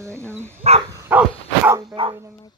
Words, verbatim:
right now. They're buried in my